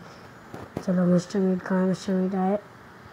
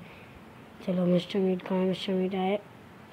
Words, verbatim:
चलो mister meet कहाँ है? मिस्टर मीट आए।